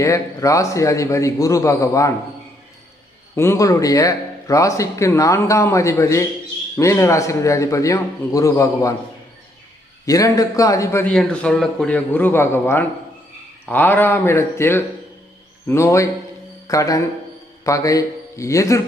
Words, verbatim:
ராசி அதிபதி குரு பகவான் உங்களுடைய ராசிக்கு நான்காம் அதிபதி மீன ராசியினுடைய அதிபதியும் குரு பகவான். இரண்டுக்கும் அதிபதி என்று சொல்லக்கூடிய குரு பகவான் ஆறாம் இடத்தில் நோய், கடன், பகை, எதிர்ப்பு